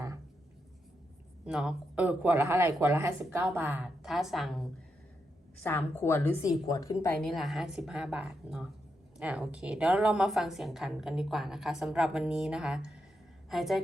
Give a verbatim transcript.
เนาะเออขวดละเท่าไหร่ขวดละห้าสิบเก้าบาทถ้าสั่งสามขวดหรือสี่ขวดขึ้นไปนี่แหละห้าสิบห้าบาทเนาะอ่าโอเคเดี๋ยวเรามาฟังเสียงคันกันดีกว่านะคะสำหรับวันนี้นะคะหายใจ